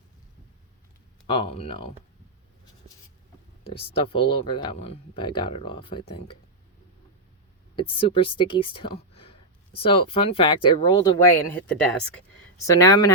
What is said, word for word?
Oh no. There's stuff all over that one, but I got it off, I think. It's super sticky still. So, fun fact, it rolled away and hit the desk. So now I'm going to